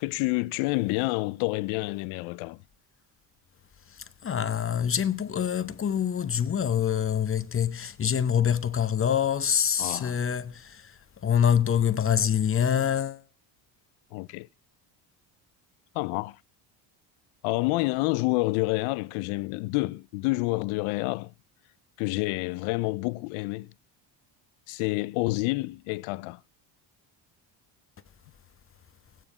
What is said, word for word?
que tu, tu aimes bien ou t'aurais bien aimé regarder? Ah, j'aime beaucoup, euh, beaucoup de joueurs euh, en vérité. J'aime Roberto Carlos, Ah, euh, Ronaldo le brésilien. ok, ça marche. Alors moi, il y a un joueur du Real que j'aime, deux, deux joueurs du Real que j'ai vraiment beaucoup aimé. C'est Ozil et Kaka.